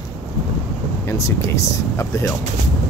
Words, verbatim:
and suitcase up the hill.